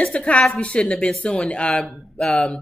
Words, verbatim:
Mister Cosby shouldn't have been suing uh, um,